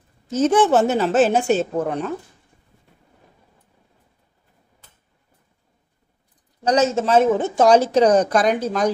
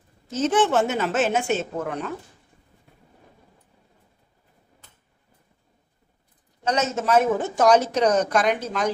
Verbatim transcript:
இதை வந்து நம்ம என்ன செய்ய போகிறோன்னா நல்லா இது மாதிரி ஒரு தாளிக்கிற கரண்டி மாதிரி